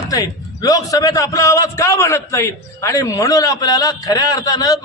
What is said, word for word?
नाहीत, लोकसभेत आपला आवाज का म्हणत नाहीत, आणि म्हणून आपल्याला खऱ्या अर्थानं